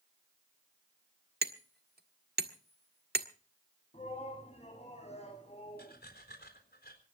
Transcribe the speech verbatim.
(no speech)